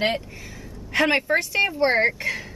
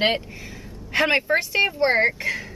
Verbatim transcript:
it. Had my first day of work